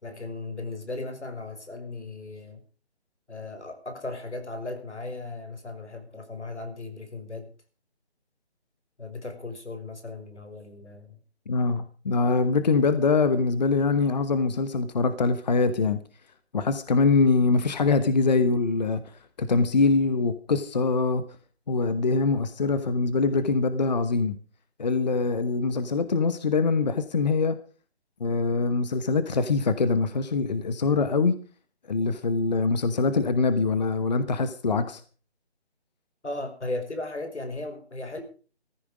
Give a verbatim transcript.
لكن بالنسبة لي مثلا لو هتسألني آه، أكتر حاجات علقت معايا، يعني مثلا أنا بحب رقم واحد عندي بريكنج باد، بيتر كول سول مثلا اللي هو ال- اه، ده بريكنج باد ده بالنسبة لي يعني أعظم مسلسل اتفرجت عليه في حياتي يعني. وحاسس كمان إن مفيش حاجة هتيجي زيه ال- كتمثيل والقصة، وقد إيه هي مؤثرة. فبالنسبة لي بريكنج باد ده عظيم. ال- المسلسلات المصري دايما بحس إن هي آه، مسلسلات خفيفة كده، ما فيهاش ال- الإثارة قوي اللي في المسلسلات الأجنبي. ولا ولا أنت حاسس العكس؟ اه هي بتبقى حاجات، يعني هي هي حلوة